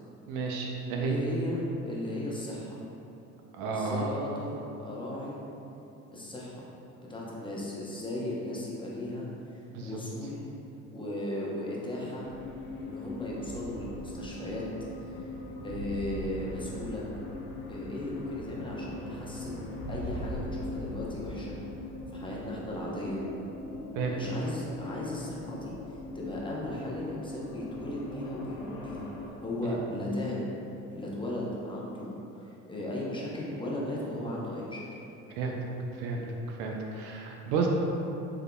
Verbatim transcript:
ماشي، ايه هي؟ ايه هي اللي هي الصحة؟ ازاي اه. اقدر اراعي الصحة بتاعت الناس؟ ازاي الناس يبقى ليها بالظبط. وصول و... وإتاحة ان هم يوصلوا للمستشفيات آه، بسهولة. آه، ايه اللي ممكن يتعمل عشان نحسن اي حاجة بنشوفها دلوقتي وحشة في حياتنا احنا العادية؟ فاهم. ومش عايز عايز الصحة دي تبقى اول حاجة الانسان بيتولد بيها وبيموت بيها. هو مم. لا تعب، لا اتولد عنده آه، اي مشاكل، ولا مات وهو عنده اي مشاكل. فهمتك فهمتك فهمتك. بص،